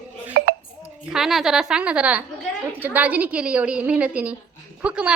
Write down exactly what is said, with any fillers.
खा ना जरा, सांग ना जरा. तुझ्या दाजीने केली एवढी मेहनतीने. फुक मार.